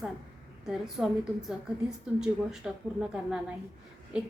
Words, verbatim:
असाल तर स्वामी तुमचं कधीच तुमची गोष्ट पूर्ण करणार नाही. एक